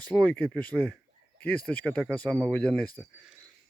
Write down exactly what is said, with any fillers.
Слойки пішли, кісточка така сама водяниста.